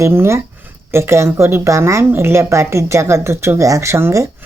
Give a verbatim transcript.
ডিম নিয়ে একে এক করে বানাইম, এলে বাটির জায়গা দু চোখ একসঙ্গে